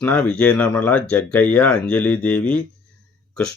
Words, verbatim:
Krishna, Vijaya Nirmala, Jaggayya, Anjali Devi, Krishna